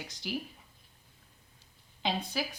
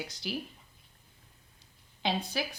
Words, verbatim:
sixty, and six